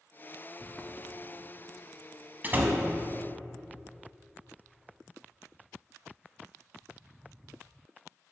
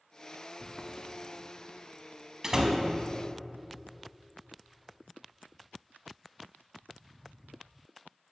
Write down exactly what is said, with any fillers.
(no speech)